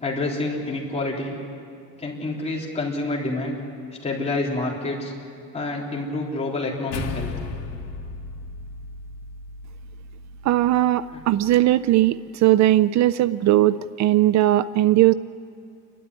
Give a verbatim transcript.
Addressing inequality can increase consumer demand, stabilize markets, and improve global economic health. Uh, absolutely. So the inclusive growth and uh, endures